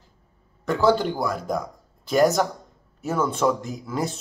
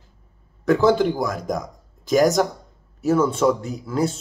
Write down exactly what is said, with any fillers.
Per quanto riguarda Chiesa, io non so di nessuno